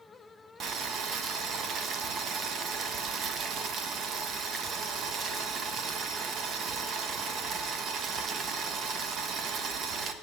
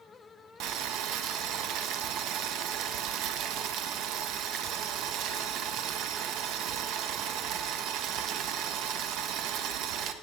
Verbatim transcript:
(no speech)